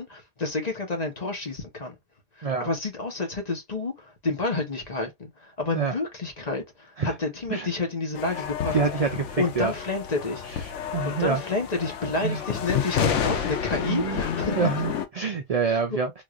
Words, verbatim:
dass der Gegner dann ein Tor schießen kann. Ja. Aber es sieht aus, als hättest du den Ball halt nicht gehalten. Aber in ja. Wirklichkeit hat der Teammate dich halt in diese Lage gebracht. Die hat dich halt gefickt, und dann ja. flamet er dich. Und dann ja. flamet er dich, beleidigt dich, nennt dich eine K I. Ja, ja, ja. Wir,